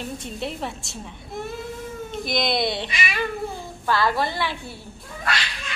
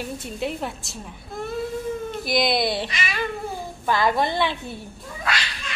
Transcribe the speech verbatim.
চিনতেই পারছি না কে পাগল নাকি।